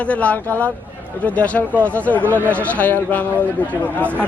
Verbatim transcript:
লাল colour একটু দেশাল cross আছে, ওগুলো নিয়ে এসে শায়াল ব্রাহ্মা বলে বিক্রি করতেছে।